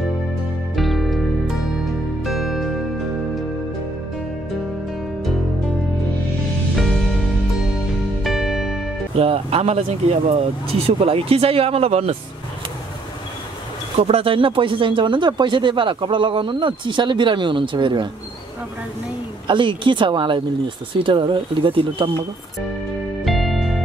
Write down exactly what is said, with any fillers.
र आमालाई चाहिँ के अब चिसोको लागि के चाहियो आमालाई भन्नुहोस् कपडा चाहिन्न पैसा चाहिन्छ भन्नुहुन्छ पैसा दिए पारा कपडा लगाउनु न चिसाले बिरामी हुनुहुन्छ फेरि अलि के छ उहाँलाई मिल्ने जस्तो स्वेटरहरू अलिकति टम्मको